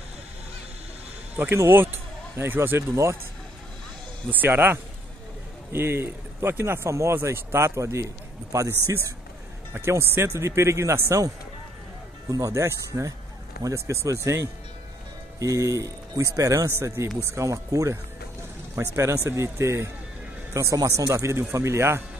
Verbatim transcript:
Estou aqui no Horto, né, em Juazeiro do Norte, no Ceará. E estou aqui na famosa estátua de, do Padre Cícero. Aqui é um centro de peregrinação do Nordeste, né, onde as pessoas vêm e com esperança de buscar uma cura, com a esperança de ter transformação da vida de um familiar.